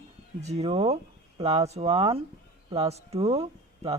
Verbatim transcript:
zero plus one plus two plus